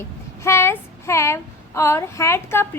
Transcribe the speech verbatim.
has, have और had का